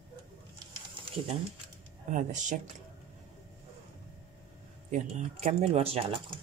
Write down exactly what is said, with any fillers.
كده بهذا الشكل. يلا هكمل وارجع لكم.